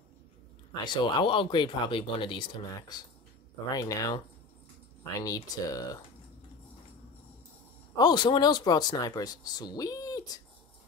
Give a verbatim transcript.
Alright, so I'll upgrade probably one of these to max. But right now, I need to... Oh, someone else brought snipers. Sweet!